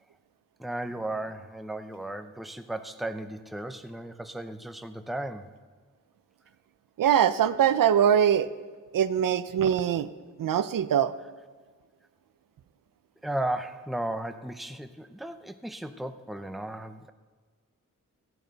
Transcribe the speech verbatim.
Yeah, you are. I know you are because you catch tiny details. You know, you catch tiny details all the time. Yeah, sometimes I worry it makes me nosy though. Yeah, no, it makes you it, that- it makes you thoughtful. You know,